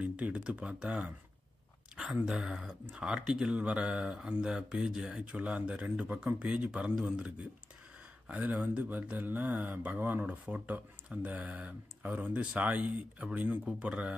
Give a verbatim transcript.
அப்படின்ட்டு எடுத்து பார்த்தா அந்த ஆர்டிக்கிள் வர அந்த பேஜ் ஆக்சுவலாக அந்த ரெண்டு பக்கம் பேஜ் பறந்து வந்திருக்கு. அதில் வந்து பார்த்தோன்னா பகவானோட ஃபோட்டோ, அந்த அவர் வந்து சாய் அப்படின்னு கூப்பிடுற